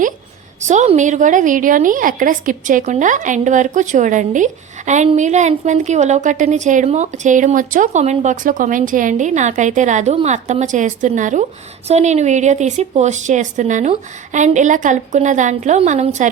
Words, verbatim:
So మీరు కూడా వీడియోని ఎక్కడ స్కిప్ చేయకుండా ఎండ్ వరకు చూడండి. అండ్ మీలో ఎంతమందికి ఉలవ కట్టని చేయడమో చేయడం వచ్చో కామెంట్ బాక్స్లో కామెంట్ చేయండి. నాకైతే రాదు, మా అత్తమ్మ చేస్తున్నారు. సో నేను వీడియో తీసి పోస్ట్ చేస్తున్నాను. అండ్ ఇలా కలుపుకున్న దాంట్లో మనం